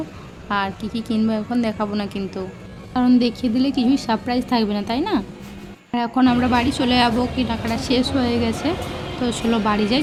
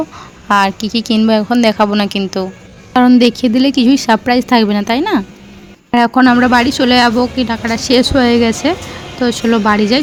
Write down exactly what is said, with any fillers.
আর কী কী কিনবো এখন দেখাবো না কিন্তু, কারণ দেখিয়ে দিলে কিছুই সারপ্রাইজ থাকবে না, তাই না? আর এখন আমরা বাড়ি চলে যাবো, কেনাকাটা শেষ হয়ে গেছে। তো চলো বাড়ি যাই।